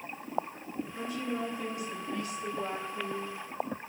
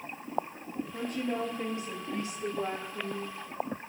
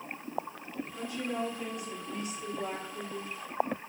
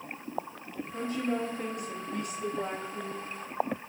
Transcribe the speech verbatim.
Don't you know things that grease the black food?